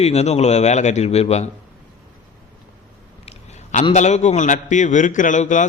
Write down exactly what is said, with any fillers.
இங்கே வந்து உங்களை வேலை காட்டிட்டு போயிருப்பாங்க. அந்த அளவுக்கு உங்கள் நட்பையே வெறுக்கிற அளவுக்கு தான்